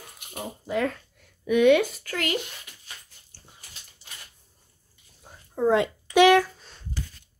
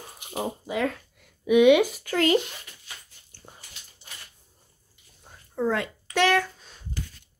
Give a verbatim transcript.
Oh, there. This tree. Right there.